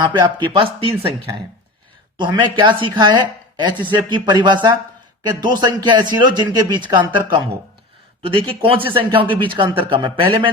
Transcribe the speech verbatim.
यहाँ पे आपके पास तीन संख्या है। तो हमें क्या सीखा है एच सी एफ की परिभाषा कि दो संख्या ऐसी लो जिनके बीच का अंतर कम हो। तो देखिए कौन सी संख्याओं के बीच का अंतर कम है। पहले मैं